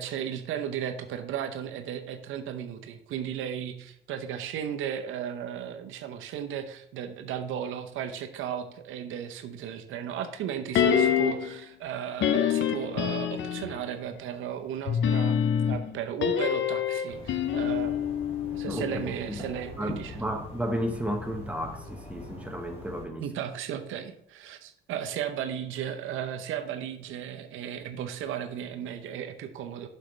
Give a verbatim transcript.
c'è il treno diretto per Brighton ed è, è trenta minuti, quindi lei in pratica scende, eh, diciamo, scende da, dal volo, fa il check-out ed è subito nel treno, altrimenti si può, eh, si può eh, opzionare per, per un'altra, eh, per Uber o taxi, eh, se, se lei, se lei mi dice. Ma va benissimo anche un taxi, sì, sinceramente va benissimo. Un taxi, ok. Uh, se ha valigie, uh, se ha valigie e, e borse varie, quindi è meglio, è, è più comodo.